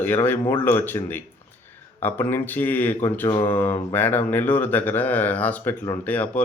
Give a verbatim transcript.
ఇరవై మూడులో వచ్చింది. అప్పటి నుంచి కొంచెం మేడం నెల్లూరు దగ్గర హాస్పిటల్ ఉంటే అపోలో